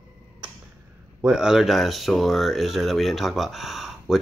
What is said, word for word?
What other dinosaur is there that we didn't talk about?